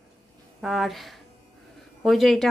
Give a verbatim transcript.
আর ওই যে এটা